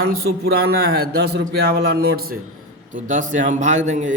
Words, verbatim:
पाँच सौ पुराना है दस रुपया वाला नोट से, तो दस से हम भाग देंगे।